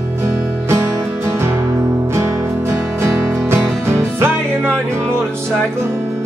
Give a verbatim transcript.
Flying on your motorcycle,